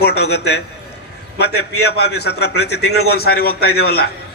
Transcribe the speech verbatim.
ಹೊರಟೋಗುತ್ತೆ. ಮತ್ತೆ P F office ಹತ್ರ ಪ್ರತಿ ತಿಂಗಳಿಗೊಂದು ಸಾರಿ ಹೋಗ್ತಾ ಇದೀವಲ್ಲ,